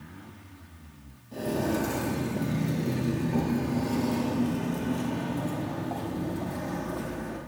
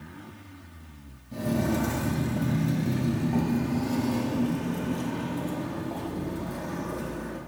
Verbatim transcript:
(no speech)